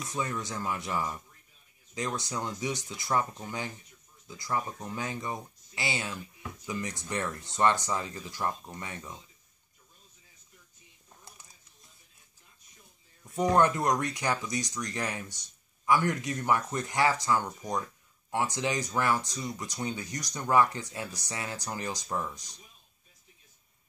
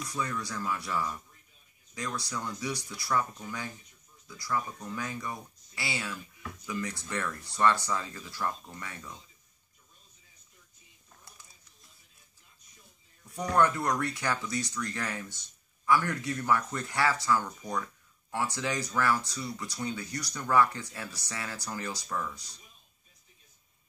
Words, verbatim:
flavors at my job. They were selling this, the tropical mango, the tropical mango, and the mixed berries. So I decided to get the tropical mango. Before I do a recap of these three games, I'm here to give you my quick halftime report on today's round two between the Houston Rockets and the San Antonio Spurs.